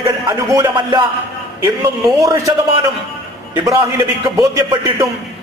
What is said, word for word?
അനുകൂലമല്ല എന്ന് നൂറ് ശതമാനം ഇബ്രാഹിം നബിക്ക് ബോധ്യപ്പെട്ടിട്ടും